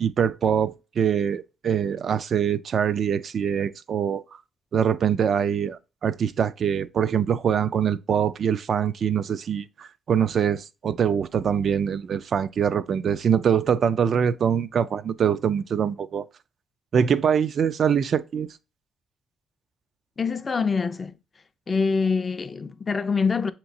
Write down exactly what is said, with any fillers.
hiperpop que eh, hace Charlie X C X o de repente hay artistas que, por ejemplo, juegan con el pop y el funky. No sé si conoces o te gusta también el, el funky de repente. Si no te gusta tanto el reggaetón, capaz no te gusta mucho tampoco. ¿De qué país es Alicia Keys? Es estadounidense. Eh, te recomiendo de pronto